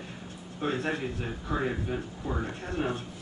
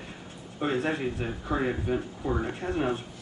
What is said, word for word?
Okay, it's actually it's a cardiac event quarter. Now, Casanel's